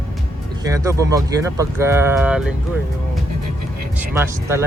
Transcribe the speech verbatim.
Kaya ito bumagyo na pagka linggo eh. Yung smash talaga.